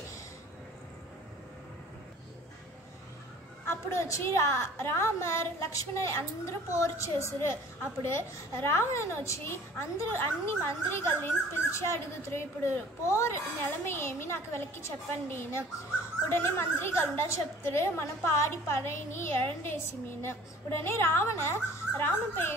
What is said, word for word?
అప్పుడు వచ్చి రా రామర్ లక్ష్మణ అందరూ పోరు చేసారు. అప్పుడు రావణన్ వచ్చి అందరూ అన్ని మంత్రిగల్ని పిలిచి అడుగుతారు, ఇప్పుడు పోర్ నిలమ ఏమి నాకు వెలకి చెప్పండి. ఉడనే మంత్రిగల్డా చెప్తారు, మన పాడి పడైని ఎరండేసి మీన్. ఉడనే రావణ రామ